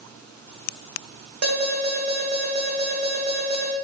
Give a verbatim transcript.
(no speech)